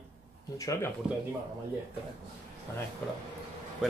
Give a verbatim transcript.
Non ce l'abbiamo portata di mano la maglietta, ecco. Ah, eccola.